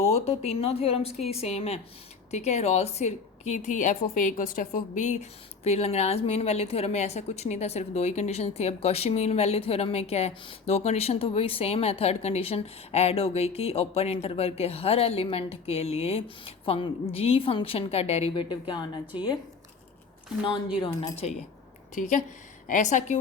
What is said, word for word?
दो तो तीनों थ्योरम्स की सेम है, ठीक है। रॉल्स की थी F of A equals to F of B, फिर लैग्रांज मीन वैल्यू थ्योरम में ऐसा कुछ नहीं था, सिर्फ दो ही कंडीशन थी। अब कॉची मीन वैल्यू थ्योरम में क्या है, दो कंडीशन तो वही सेम है, थर्ड कंडीशन ऐड हो गई कि ओपन इंटरवल के हर एलिमेंट के लिए फंक जी फंक्शन का डेरिवेटिव क्या होना चाहिए, नॉन जीरो होना चाहिए, ठीक है। ऐसा क्यों